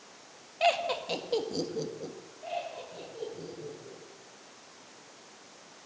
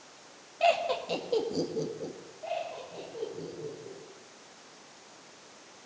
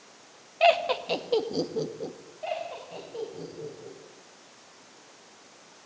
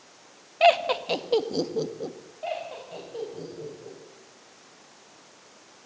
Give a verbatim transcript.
(no speech)